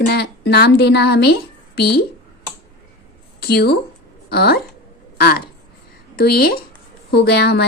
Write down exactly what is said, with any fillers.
नाम देना हमें P, Q और R। तो ये हो गया हमारा